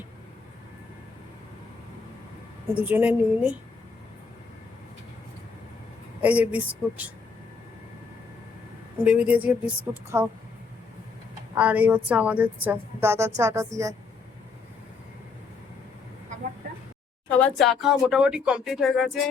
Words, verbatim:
দুজনে নিয়ে নি। এই যে বিস্কুট, বেবি দিয়ে আজকে বিস্কুট খাও। আর এই হচ্ছে আমাদের চা, দাদা চাটা দিয়ে সবার চা খাওয়া মোটামুটি কমপ্লিট হয়ে গেছে।